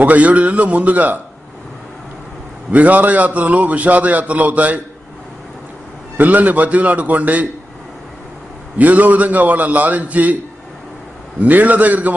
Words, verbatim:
ఒక ఏడు నెలల ముందుగా విహారయాత్రలు విషాదయాత్రలు అవుతాయి. పిల్లల్ని బతిమలాడుకోండి, ఏదో విధంగా వాళ్ళని లాలించి నీళ్ల దగ్గరికి